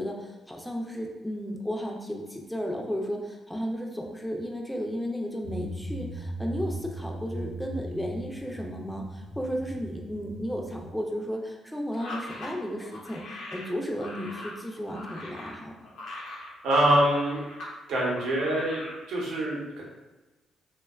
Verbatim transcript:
觉得好像是，嗯，我好像提不起劲儿了，或者说好像就是总是因为这个因为那个就没去，呃，你有思考过就是根本原因是什么吗？或者说就是你你你有想过就是说生活当中什么样的一个事情，呃，阻止了你去继续完成这个爱好呢？嗯，感觉就是